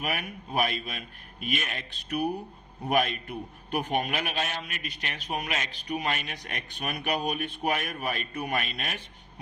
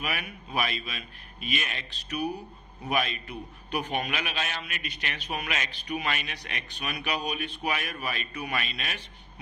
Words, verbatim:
One Y one, ये x to Y to. तो formula लगाया हमने distance formula x to minus x one का whole square, Y to minus